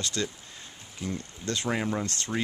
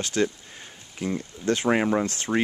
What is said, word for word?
It. This RAM runs three